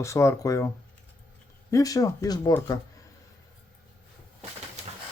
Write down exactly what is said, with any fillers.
сваркою. І все, і зборка.